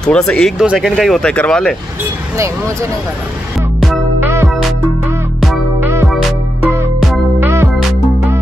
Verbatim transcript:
थोड़ा सा एक दो सेकंड का ही होता है, करवा ले। नहीं मुझे नहीं करना।